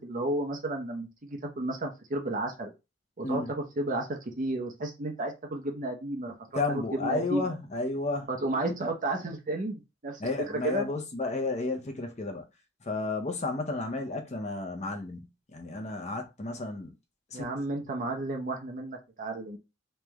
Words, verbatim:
اللي هو مثلًا لمّا بتيجي تاكل مثلًا فطير بالعسل، وتقعد إمم. تاكل فطير بالعسل كتير، وتحس إن أنت عايز تاكل جبنة قديمة، فتروح تاكل جنبه، جبنة قديمة، أيوه، أيوه. فتقوم عايز تحط عسل تاني، نفس هي الفكرة ما هي كده؟ بُص بقى هي هي الفكرة في كده بقى، فبُص عامةً أنا عمايل الأكل أنا معلِّم، يعني أنا قعدت مثلًا يا ست عم أنت معلِّم وإحنا منّك نتعلِّم.